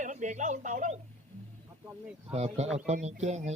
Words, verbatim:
มันเบรกแล้วมันเบาแล้วครับก็เอาก้อนยังแจ้งให้